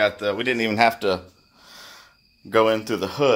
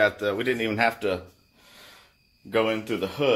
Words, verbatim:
At the, we didn't even have to go in through the hood.